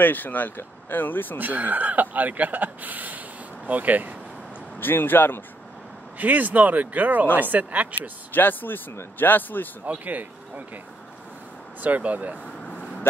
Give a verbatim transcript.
patient, Alka, and listen to me. Alka? Okay. Jim Jarmusch. He's not a girl. No. I said actress. Just listen, man. Just listen. Okay, okay. Sorry about that.